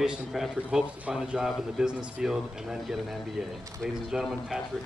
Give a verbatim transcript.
Patrick hopes to find a job in the business field and then get an M B A. Ladies and gentlemen, Patrick